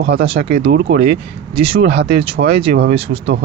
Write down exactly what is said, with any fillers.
হতাশাকে দূর করে যিশুর হাতের ছোঁয়ায় যেভাবে সুস্থ